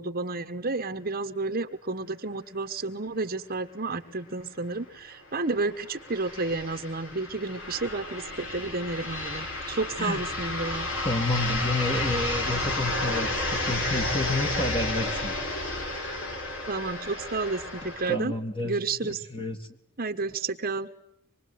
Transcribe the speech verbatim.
bana Emre. Yani biraz böyle o konudaki motivasyonumu ve cesaretimi arttırdın sanırım. Ben de böyle küçük bir rotayı en azından bir iki günlük bir şey belki bisikletle bir denerim öyle. Çok sağ olasın Emre ya. Tamamdır. Yine e, rota konusunda sıkıntı ihtiyacınız haber verirsin. Tamam çok sağ olasın tekrardan. Tamamdır. Görüşürüz. Görüşürüz. Haydi hoşça kal.